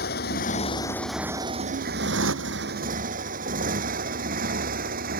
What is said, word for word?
(no speech)